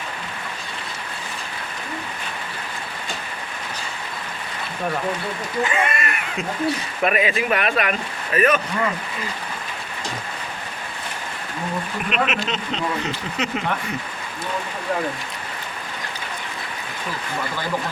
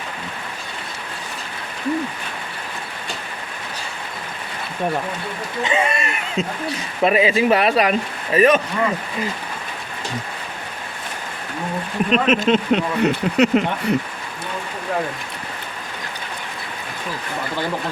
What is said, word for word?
Sarap. Pare esing bahasan. Ayo. Ha?